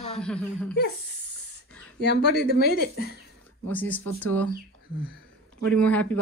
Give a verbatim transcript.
Yes. Yeah, buddy, they made it. Most useful tool. What are you more happy about?